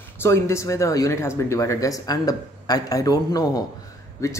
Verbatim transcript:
So in this way the unit has been divided, guys, and I, I don't know which